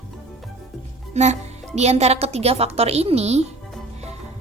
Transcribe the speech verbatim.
Nah, di antara ketiga faktor ini,